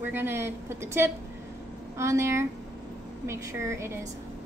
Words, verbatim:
We're gonna put the tip on there, make sure it is